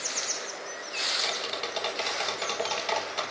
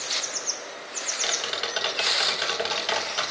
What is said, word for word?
(no speech)